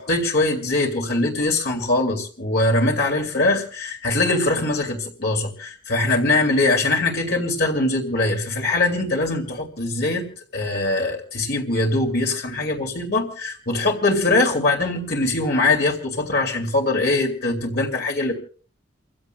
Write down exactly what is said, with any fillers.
حطيت شوية زيت وخليته يسخن خالص ورميت عليه الفراخ، هتلاقي الفراخ مسكت في الطاسة. فاحنا بنعمل ايه؟ عشان احنا كده كده بنستخدم زيت قليل، ففي الحالة دي انت لازم تحط الزيت، آه تسيبه يا دوب يسخن حاجة بسيطة، وتحط الفراخ، وبعدين ممكن نسيبهم عادي ياخدوا فترة عشان خاطر ايه ت- تبقى انت الحاجة اللي